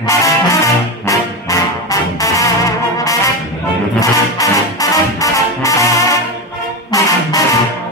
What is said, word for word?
(no speech)